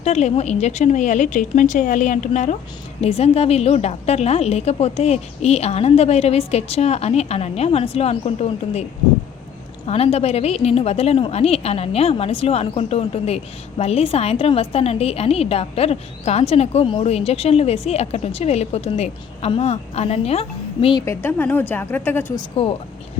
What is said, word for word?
డాక్టర్లు ఏమో ఇంజెక్షన్ వేయాలి, ట్రీట్మెంట్ చేయాలి అంటున్నారు. నిజంగా వీళ్ళు డాక్టర్లా లేకపోతే ఈ ఆనంద భైరవి స్కెచ్చా అని అనన్య మనసులో అనుకుంటూ ఉంటుంది. ఆనంద భైరవి నిన్ను వదలను అని అనన్య మనసులో అనుకుంటూ ఉంటుంది. మళ్ళీ సాయంత్రం వస్తానండి అని డాక్టర్ కాంచనకు మూడు ఇంజెక్షన్లు వేసి అక్కడి నుంచి వెళ్ళిపోతుంది. అమ్మ అనన్య, మీ పెద్దమ్మను జాగ్రత్తగా చూసుకో,